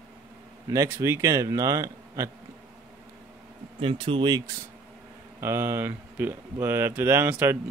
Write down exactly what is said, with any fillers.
next weekend. If not, I, in two weeks. Um, but after that, I'm gonna start